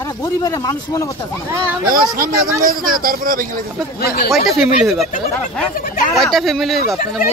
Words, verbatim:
আরে গরিবের মানুষ মনে করতেছ না হ্যাঁ সামনে তারপরে ভেঙে লাগবে কয়টা ফ্যামিলি হইব আপনারা কয়টা ফ্যামিলি হইব আপনারা